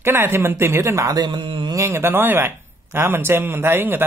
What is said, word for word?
Cái này thì mình tìm hiểu trên mạng thì mình nghe người ta nói như vậy. À, mình xem mình thấy người ta